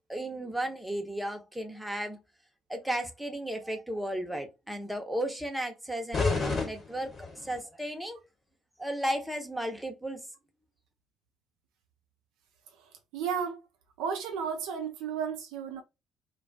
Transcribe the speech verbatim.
in one area can have a cascading effect worldwide, and the ocean acts as a network sustaining a life as multiple. Yeah, ocean also influence you know